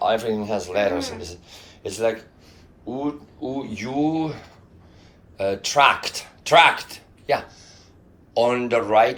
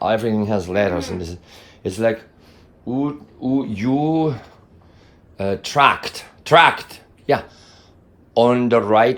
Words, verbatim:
everything has letters, mm-hmm. and it's, it's like u, u, you uh, tracked, tracked, yeah, on the right